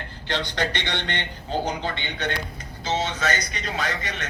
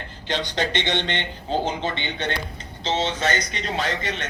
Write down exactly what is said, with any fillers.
कि हम स्पेक्टिकल में वो उनको डील करें। तो जायस के जो मायोकेयर